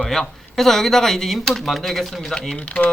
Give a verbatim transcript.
거예요. 그래서 여기다가 이제 인풋 만들겠습니다. 인풋